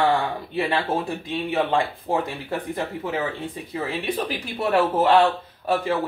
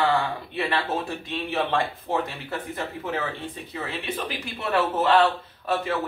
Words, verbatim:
Um, you're not going to dim your light for them, because these are people that are insecure. And these will be people that will go out of their way